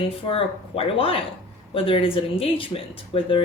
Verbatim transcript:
for quite a while, whether it is an engagement, whether